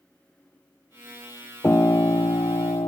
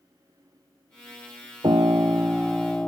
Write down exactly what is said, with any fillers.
(no speech)